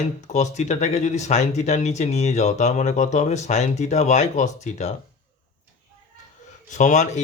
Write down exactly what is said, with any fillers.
কস থিটাটাকে যদি সাইন থিটার নিচে নিয়ে যাও তার মানে কত হবে sine theta by cos theta সমান